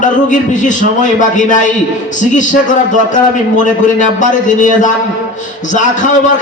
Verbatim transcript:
রোগীর বেশি সময় বাকি নাই, চিকিৎসা করার দরকার আমি মনে করি না, বাড়িতে নিয়ে যান, যা খাওয়াবার